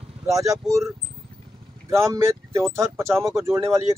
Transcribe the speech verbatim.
राजापुर ग्राम में त्योथर पचामा को जोड़ने वाली एक